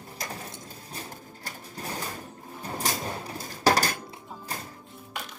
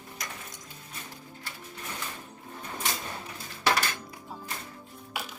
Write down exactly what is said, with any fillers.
(no speech)